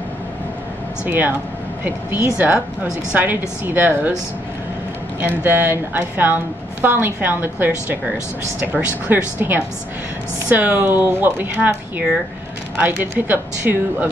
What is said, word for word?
So yeah, picked these up. I was excited to see those. And then I found, finally found the clear stickers, or stickers, clear stamps. So what we have here, I did pick up two of